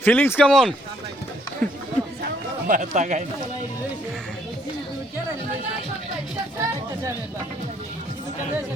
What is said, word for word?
Feelings কেমন?